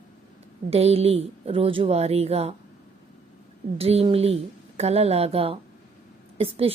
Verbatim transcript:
daily రోజువారీగా, డ్రీమ్లీ కలలాగా, especially